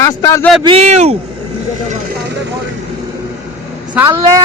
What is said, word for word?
রাস্তার যে ভিউ সালে